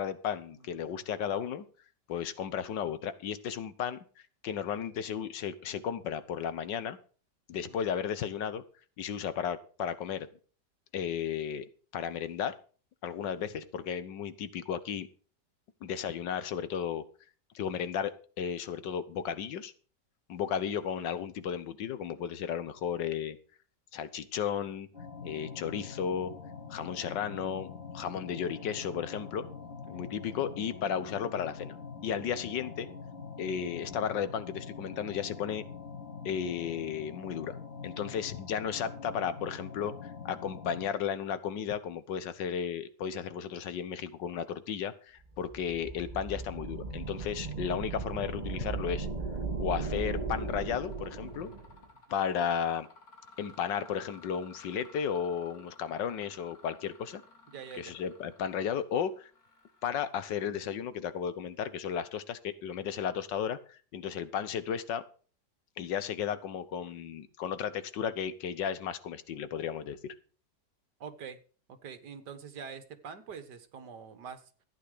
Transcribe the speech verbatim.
de pan que le guste a cada uno, pues compras una u otra. Y este es un pan que normalmente se, se, se compra por la mañana, después de haber desayunado, y se usa para, para comer, eh, para merendar, algunas veces, porque es muy típico aquí desayunar, sobre todo, digo, merendar, eh, sobre todo bocadillos, un bocadillo con algún tipo de embutido, como puede ser a lo mejor eh, salchichón, eh, chorizo, jamón serrano, jamón de york y queso, por ejemplo, muy típico, y para usarlo para la cena. Y al día siguiente, eh, esta barra de pan que te estoy comentando ya se pone eh, muy dura. Entonces ya no es apta para, por ejemplo, acompañarla en una comida, como puedes hacer, eh, podéis hacer vosotros allí en México con una tortilla, porque el pan ya está muy duro. Entonces la única forma de reutilizarlo es o hacer pan rallado, por ejemplo, para empanar, por ejemplo, un filete o unos camarones o cualquier cosa, ya, ya, que eso es el pan rallado, o para hacer el desayuno que te acabo de comentar, que son las tostas, que lo metes en la tostadora y entonces el pan se tuesta y ya se queda como con, con otra textura que, que ya es más comestible, podríamos decir. Ok, ok. Entonces ya este pan pues es como más,